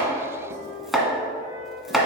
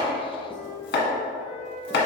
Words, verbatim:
(no speech)